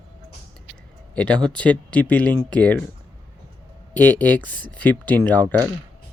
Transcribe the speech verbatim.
এটা হচ্ছে টিপি লিঙ্কের এ এক্স ফিফটিন রাউটার।